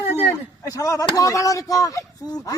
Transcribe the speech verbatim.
এই শালা বাড়ি কো বাড়ি কো